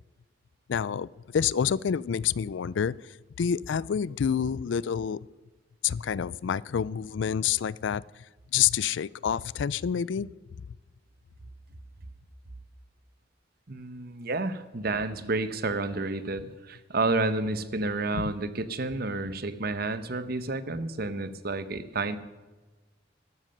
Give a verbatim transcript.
Now, this also kind of makes me wonder, do you ever do little, some kind of micro movements like that just to shake off tension, maybe? Mm, yeah, dance breaks are underrated. I'll randomly spin around the kitchen or shake my hands for a few seconds, and it's like a tiny